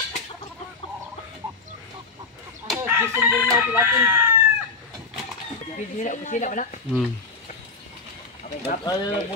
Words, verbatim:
Hmm.